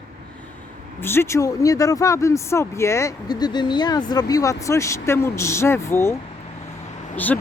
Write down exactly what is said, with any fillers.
W życiu nie darowałabym sobie, gdybym ja zrobiła coś temu drzewu, żeby